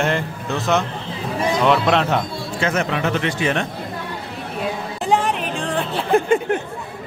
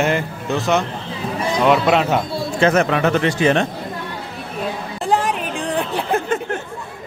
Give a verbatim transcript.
है डोसा और पराठा। कैसा है पराठा? तो टेस्टी है ना।